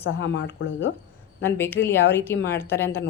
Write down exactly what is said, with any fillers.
ಸಹ ಮಾಡ್ಕೊಳ್ಳೋದು. ನಾನು ಬೇಕ್ರಿಲಿ ಯಾವ ರೀತಿ ಮಾಡ್ತಾರೆ ಅಂತ